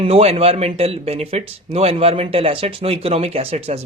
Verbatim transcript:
No environmental benefits, no environmental assets, no economic assets as well.